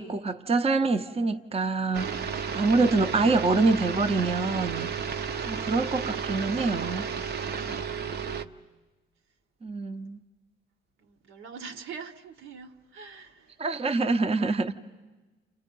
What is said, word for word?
있고 각자 삶이 있으니까 아무래도 아예 어른이 돼 버리면 좀 그럴 것 같기는 해요. 음. 좀 연락을 자주 해야겠네요.